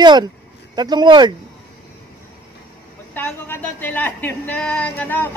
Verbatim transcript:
Yun, tatlong word. Magtago ka doon sa ilalim ng ano.